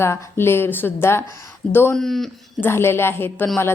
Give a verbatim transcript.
layer सुद्धा दोन झालेले आहेत, पण मला